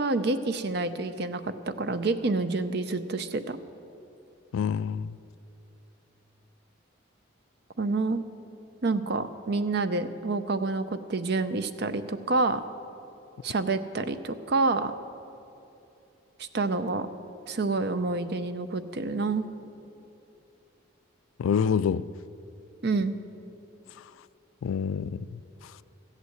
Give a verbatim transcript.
は劇しないといけなかったから、劇の準備ずっとしてた。うん。この、なんかみんなで放課後残って準備したりとか、喋ったりとかしたのがすごい思い出に残ってるな。なるほど。うん。うん。